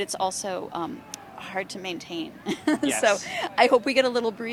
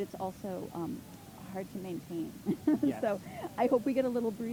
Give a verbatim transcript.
It's also um, hard to maintain. Yes. So I hope we get a little breather.